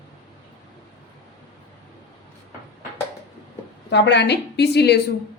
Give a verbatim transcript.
તો આપણે આને પીસી લેશું.